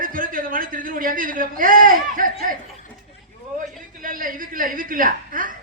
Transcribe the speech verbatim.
துரத்தி அந்த மணி திருத்தி ஓடியாந்து இதுக்குள்ள ஏய் ஐயோ இதுக்குல இல்ல இதுக்குல இதுக்குல